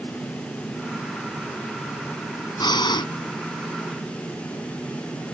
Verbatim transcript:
(no speech)